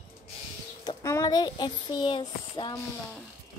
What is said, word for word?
তো আমাদের এফপিএস আমরা